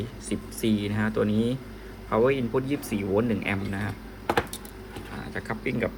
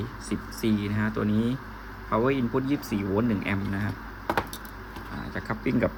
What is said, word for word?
สิบซี นะฮะตัวนี้ power input ยี่สิบสี่โวลต์หนึ่งแอมป์นะครับจะคัพปิ้งกับ